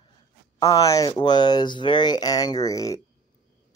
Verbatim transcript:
I was very angry